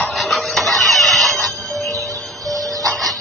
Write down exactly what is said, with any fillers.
(no speech)